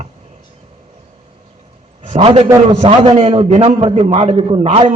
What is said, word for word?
ಸಾಧಕರು ಸಾಧನೆಯನ್ನು ದಿನಂಪ್ರತಿ ಮಾಡಬೇಕು. ನಾಳೆ